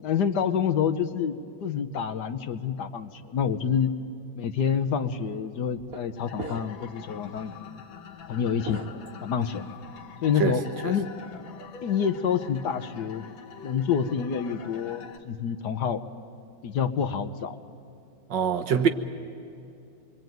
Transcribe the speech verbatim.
男生高中的时候就是不止打篮球，就是打棒球。那我就是每天放学就会在操场上或者球场上朋友一起打棒球。所以那时候，但是毕业之后，其实大学能做的事情越来越多，其实同好比较不好找。哦，就变